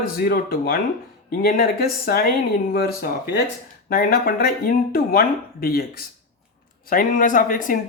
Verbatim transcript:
zero to one. இங்க என்ன இருக்கு sin inverse of x. நான் என்ன பண்றேன் into one dx. sin inverse of x into